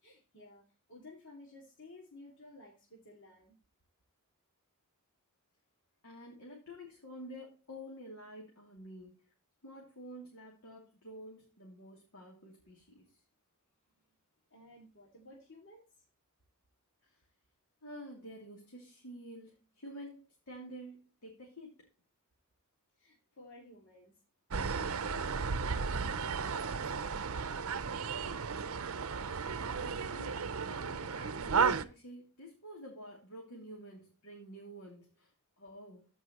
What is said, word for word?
Yeah, wooden furniture stays neutral like Switzerland. And electronics formed their own elite army. Smartphones, laptops, drones, the most powerful species. And what about humans? Ah, they're used to shield. Humans stand there, take the hit. For humans. Ah! Actually, dispose the bo- broken humans, bring new ones. Oh,